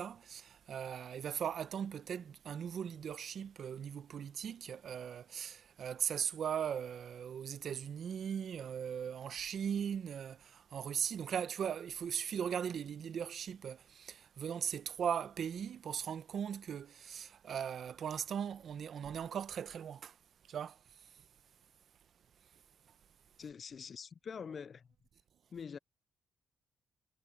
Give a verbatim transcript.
Euh, il va falloir attendre peut-être un nouveau leadership euh, au niveau politique, euh, euh, que ça soit euh, aux États-Unis, euh, en Chine, euh, en Russie. Donc là, tu vois, il faut, il suffit de regarder les, les leaderships venant de ces trois pays pour se rendre compte que euh, pour l'instant, on, est, on en est encore très très loin. Tu vois? C'est c'est- c'est super, mais, mais